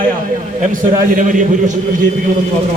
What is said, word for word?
M സ്വരാജിനെ വലിയ ഭൂരിപക്ഷത്തിൽ വിജയിപ്പിക്കണമെന്ന് മാത്രം